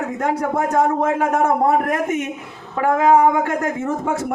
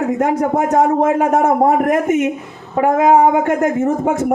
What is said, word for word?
વિધાનસભા ચાલુ હોય એટલા દાડા માંડ રહેતી, પણ હવે આ વખતે વિરોધ પક્ષ